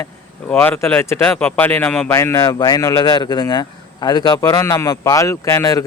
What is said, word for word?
ஓரத்தில் வச்சுட்டா பப்பாளி நம்ம பயன் பயனுள்ளதாக இருக்குதுங்க. அதுக்கப்புறம் நம்ம பால் கேன் இருக்குது.